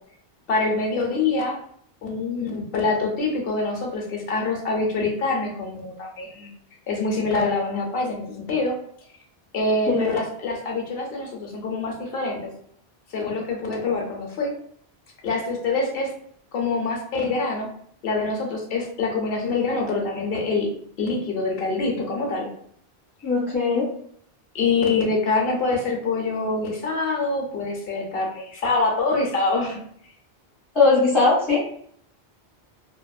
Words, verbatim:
Para el mediodía, un plato típico de nosotros que es arroz, habichuela y carne, como también es muy similar a la bandeja paisa en ese sentido. Eh, pero las, las habichuelas de nosotros son como más diferentes, según lo que pude probar cuando fui. Las de ustedes es como más el grano, la de nosotros es la combinación del grano, pero también del líquido, del caldito como tal. Ok. Y de carne puede ser pollo guisado, puede ser carne guisada, todo guisado. ¿Todo es guisado? Sí.